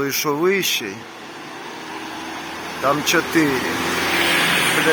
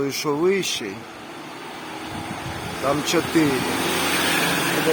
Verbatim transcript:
Той, що вищий, там чотири.